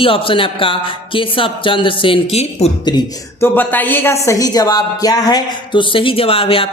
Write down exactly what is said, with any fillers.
Option है आपका केशव चंद्र सेन की पुत्री। तो बताइएगा सही जवाब क्या है। तो सही जवाब है आप